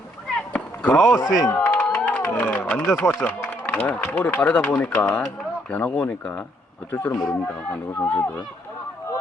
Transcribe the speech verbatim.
아웃 스윙. 예, 완전 속았죠. 네, 볼이 빠르다 보니까 변하고 오니까 어쩔 줄은 모릅니다, 강동원 선수들.